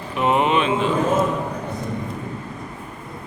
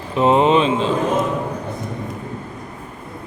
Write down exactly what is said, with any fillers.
Son.